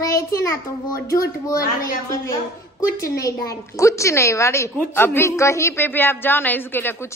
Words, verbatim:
रही थी ना तो वो झूठ बोल रही थी, कुछ नहीं डांटी, कुछ नहीं वाली। अभी कहीं पे भी आप जाओ ना इसके लिए कुछ